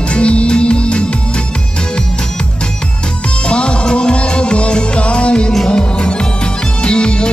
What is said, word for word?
Pag Romel Gortahin